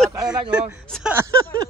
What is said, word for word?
Kaya lang, oh.